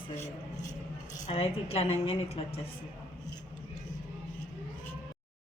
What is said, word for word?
అదైతే ఇట్లా అనగానే ఇట్లా వచ్చేస్తుంది.